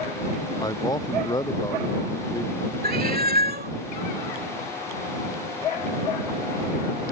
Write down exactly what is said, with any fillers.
I've often read about it on occasion.